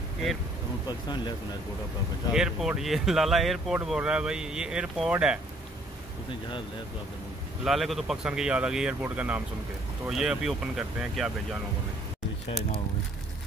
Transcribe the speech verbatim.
Pakistan airport, ये लाला airport बोल रहा है भाई, ये एयरपोर्ट है। लाले को तो पाकिस्तान की याद आ गई एयरपोर्ट का नाम सुन के। तो ये अभी ओपन करते हैं क्या भेजा लोगों ने।